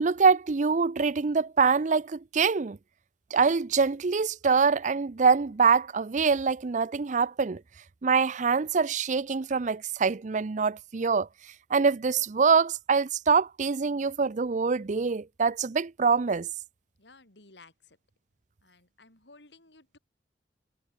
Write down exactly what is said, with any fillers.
Look at you treating the pan like a king. I'll gently stir and then back away like nothing happened. My hands are shaking from excitement, not fear. And if this works, I'll stop teasing you for the whole day. That's a big promise. Yeah, deal accepted. And I'm holding you to